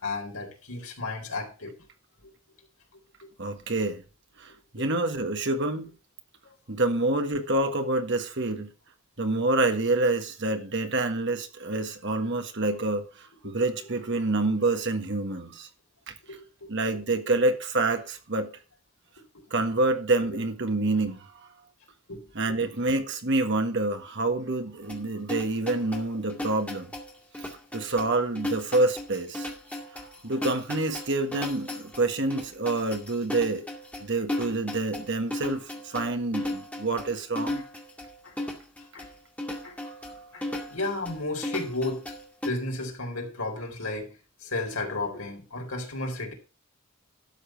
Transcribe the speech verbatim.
and that keeps minds active. Okay. You know, Shubham, the more you talk about this field, the more I realize that data analyst is almost like a bridge between numbers and humans. Like they collect facts but convert them into meaning. And it makes me wonder how do they even know the problem to solve the first place? Do companies give them questions or do they, they do they themselves find what is wrong? Yeah, mostly both. Businesses come with problems like sales are dropping or customers